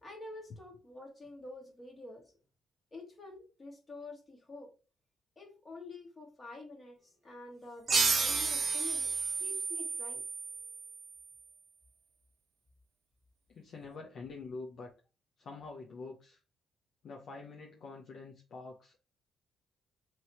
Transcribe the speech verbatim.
I never stop watching those videos. Each one restores the hope, if only for five minutes, and uh, that tiny optimism keeps me trying. It's a never ending loop, but somehow it works. The five minute confidence sparks